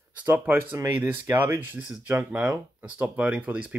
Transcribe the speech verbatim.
Stop posting me this garbage. This is junk mail, and stop voting for these people.